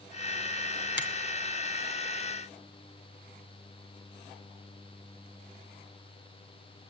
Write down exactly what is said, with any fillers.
(no speech)